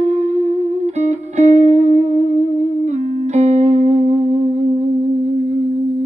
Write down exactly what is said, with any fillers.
(no speech)